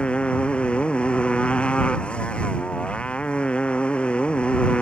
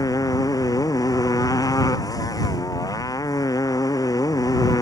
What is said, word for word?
(no speech)